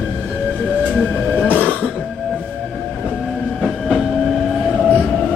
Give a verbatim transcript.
(no speech)